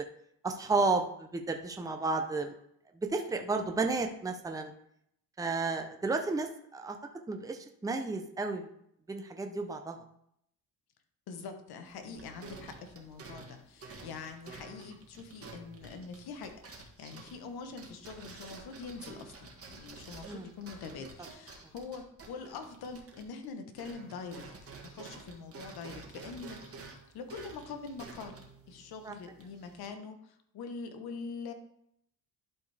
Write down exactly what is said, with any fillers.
أصحاب بيدردشوا مع بعض، بتفرق برضه، بنات مثلًا. فدلوقتي الناس أعتقد ما بقتش تميّز أوي بين الحاجات دي وبعضها. بالضبط، حقيقي عندِك حق في الموضوع ده، يعني حقيقي بتشوفي إن إن في حاجة يعني في emotion في الشغل مش المفروض ينزل أصلًا، يعني مش المفروض إمم، يكون متبادل، صح، صح. هو والأفضل إن إحنا نتكلم direct نخش في الموضوع direct لإن لكل مقام مقال، الشغل صح ليه كده. مكانه وال وال